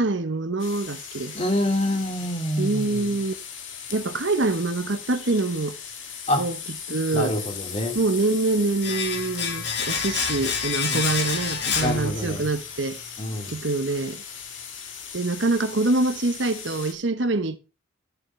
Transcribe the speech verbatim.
いものが好きです。うーん。やっぱ海外も長かったっていうのも大きく、なるほどね。もう年々年々お寿司への憧れがね、だんだん強くなっていくので、で、なかなか子供も小さいと一緒に食べに行っ